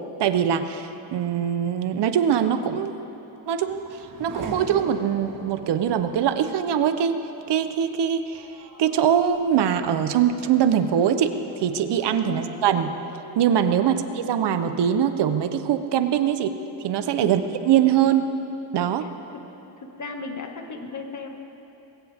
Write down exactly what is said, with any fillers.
Tại vì là um, nói chung là nó cũng nói chung nó cũng mỗi chỗ một một kiểu như là một cái lợi ích khác nhau ấy. Cái cái cái cái cái chỗ mà ở trong trung tâm thành phố ấy chị, thì chị đi ăn thì nó sẽ gần, nhưng mà nếu mà chị đi ra ngoài một tí nữa, kiểu mấy cái khu camping ấy chị, thì nó sẽ lại gần thiên nhiên hơn đó.